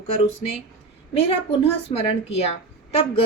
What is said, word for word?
कर उसने मेरा पुनः स्मरण किया। तब